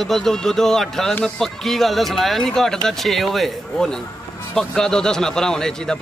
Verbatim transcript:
बस दुद्ध अट्ठ वाला मैं पक्की गल दसना है नहीं घट दा छे होवे वो नहीं पक्का दुद्ध दसना भरावां ने इस चीज़ दा